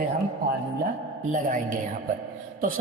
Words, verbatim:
हम फार्मूला लगाएंगे यहाँ पर। तो